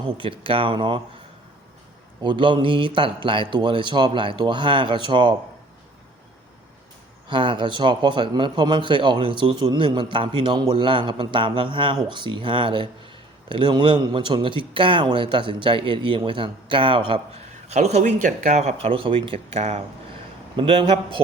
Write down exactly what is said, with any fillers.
หก เจ็ด เก้าเนาะโอ้รอบนี้ตัดหลายตัวเลยชอบหลายตัวห้าก็ชอบห้าก็ชอบเพราะมันเพราะมันเคยออกหนึ่ง ศูนย์ ศูนย์ หนึ่งมันตามพี่น้องบนล่างครับมันตามทั้งห้า หก สี่ ห้าเลยแต่เรื่องเรื่องมันชนกันที่เก้าเลยตัดสินใจเอ็นเอียงไว้ทางเก้าครับขาลูกเขาวิ่งเจ็ดเก้าครับขาลูกเขาวิ่งเจ็ดเก้าเหมือนเดิมครับ